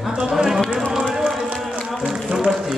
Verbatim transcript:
ตัวเพื่อนเดี๋ยวมาด้วยนะครับ